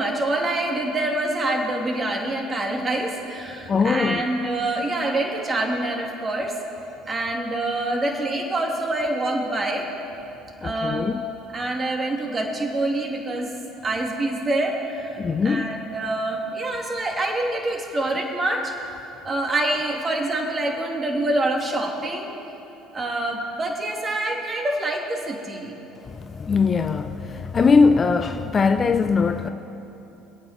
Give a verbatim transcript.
much. All I did there was had uh, biryani and paradise. Oh. And uh, yeah, I went to Charminar, of course. And uh, that lake also I walked by. Um, okay. And I went to Gachibowli because I S B is there. Mm-hmm. And uh, yeah, so I, I didn't get to explore it much. Uh, I, for example, I couldn't do a lot of shopping. Uh, but yes, I kind of like the city. Yeah. I mean, uh, paradise is not